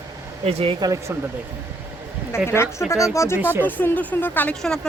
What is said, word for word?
এই যে এই কালেকশনটা দেখেন, এটা আটশো টাকা গজে কত সুন্দর সুন্দর কালেকশন আপনারা